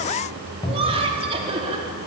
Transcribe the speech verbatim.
(no speech)